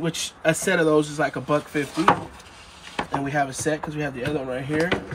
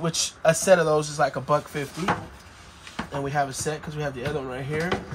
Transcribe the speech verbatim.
which a set of those is like a buck fifty. And we have a set because we have the other one right here.